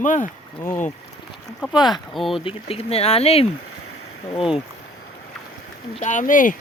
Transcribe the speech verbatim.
Ma, oh. Ang ka pa? Oh, dikit-dikit na yung anim. Oh. Ang dami.